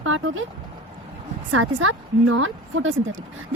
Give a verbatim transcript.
part हो गए, साथ ही साथ नॉन फोटोसिंथेटिक।